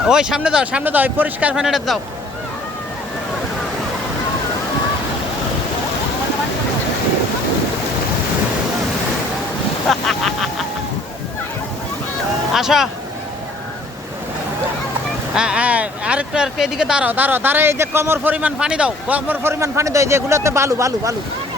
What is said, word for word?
ওই সামনে দাও সামনে দাও পরিষ্কার পানিটা দাও। আসো হ্যাঁ হ্যাঁ আরেকটু আর এদিকে দাঁড়াও দাঁড়াও দাঁড়াও এই যে কমর পরিমাণ পানি দাও, কমর পরিমাণ পানি দাও, যেগুলোতে বালু বালু বালু